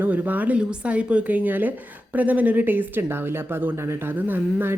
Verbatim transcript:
ഒരുപാട് ലൂസായി പോയി കഴിഞ്ഞാൽ പ്രഥമനൊരു ടേസ്റ്റ് ഉണ്ടാവില്ല. അപ്പോൾ അതുകൊണ്ടാണ് കേട്ടോ. അത് നന്നായിട്ട്